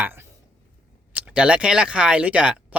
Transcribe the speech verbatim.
จะระแคะระคายหรือจะพอ